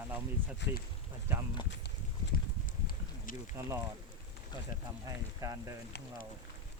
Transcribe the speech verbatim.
เรามีสติประจำอยู่ตลอดก็จะทำให้การเดินของเรา